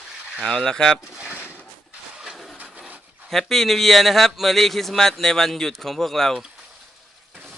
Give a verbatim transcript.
เอาละครับแฮปปี้นิวเยียร์นะครับเมอรี่คริสต์มาสในวันหยุดของพวกเรา